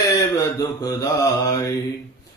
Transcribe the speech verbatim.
दुखदाई